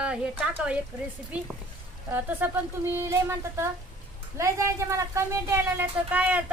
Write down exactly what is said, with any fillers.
हे टाकावं एक रेसिपी. तसं पण तुम्ही लय म्हणतात लय जायचे मला कमेंट यायला तर काय